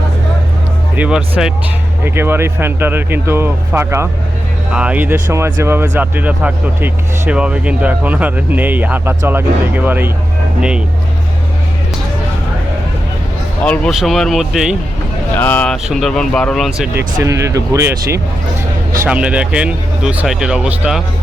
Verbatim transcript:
River side একেবারেই সেন্টারের কিন্তু ফাঁকা। ঈদের সময় যেভাবে যাত্রীরা থাকতো ঠিক সেভাবে কিন্তু এখন আর নেই, হাঁটা চলা কিন্তু একেবারেই নেই। অল্প সময়ের মধ্যেই সুন্দরবন বারো লঞ্চের ডেক সিনারি একটু ঘুরে আসি। সামনে দেখেন দু সাইডের অবস্থা।